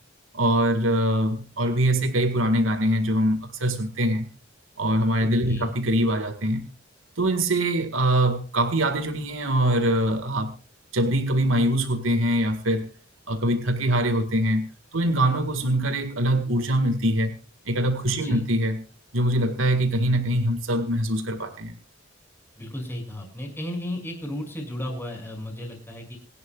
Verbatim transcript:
और अ, और भी ऐसे कई पुराने गाने हैं जो हम अक्सर सुनते हैं और हमारे दिल के जी। काफ़ी करीब आ जाते हैं। तो इनसे अ, काफ़ी यादें जुड़ी हैं और अ, आप जब भी कभी मायूस होते हैं या फिर अ, कभी थके-हारे होते हैं, तो इन गानों को सुनकर एक अलग ऊर्जा मिलती है, एक अलग खुशी जी। मिलती है, जो मुझे लगता है कि कहीं न कहीं हम सब महसूस कर पाते हैं। बिल्कुल सही कहा आपने। कहीं न कहीं एक रूट से जुड़ा हुआ है, अ, मुझे लगता है कि